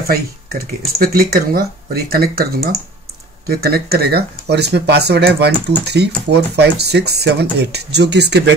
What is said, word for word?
wifi करके इस पर क्लिक करूंगा और ये कनेक्ट कर दूंगा तो ये कनेक्ट करेगा और इसमें पासवर्ड है one two three four five six seven eight जो कि इसके बैक